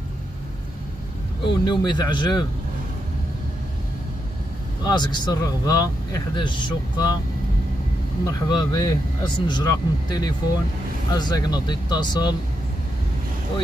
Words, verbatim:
ونوم يتعجب غازقس الرغبة إحدى الشقة. مرحبا به، أسنجراق من التليفون أزاك نضي اتصل.